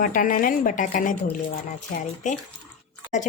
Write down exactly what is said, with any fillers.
વટાણાને બટાકાને ધોઈ લેવાના છે આ રીતે.